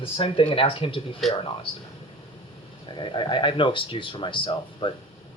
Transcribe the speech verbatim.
the same thing and ask him to be fair and honest. I, I, I have no excuse for myself, but